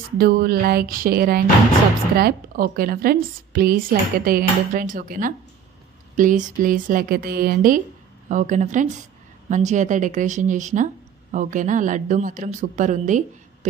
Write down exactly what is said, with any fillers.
do like, share and subscribe. Okay na friends, please like అయితే చేయండి friends. ఓకేనా, please please like అయితే చేయండి. ఓకేనా ఫ్రెండ్స్, మంచిగా అయితే డెకరేషన్ చేసిన. ఓకేనా, లడ్డు మాత్రం సూపర్ ఉంది.